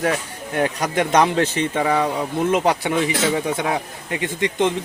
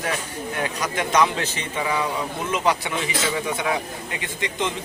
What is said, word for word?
খাদ্যের দাম বেশি, তারা মূল্য পাচ্ছে না ওই হিসাবে, তাছাড়া কিছু তিক্ত